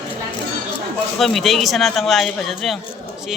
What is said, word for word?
ꯑꯩꯈꯣꯏ ꯃꯤꯇꯩꯒꯤ ꯁꯅꯥ ꯇꯪꯂꯥꯗꯤ ꯐꯖꯗ꯭ꯔꯣ?